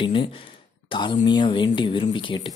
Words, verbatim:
அப்படின்னு தாழ்மையாக வேண்டி விரும்பி கேட்டு